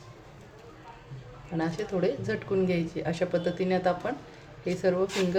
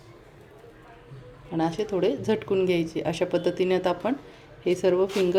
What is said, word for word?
आणि असे थोडे झटकून घ्यायचे. अशा पद्धतीने आता आपण हे सर्व फिंगर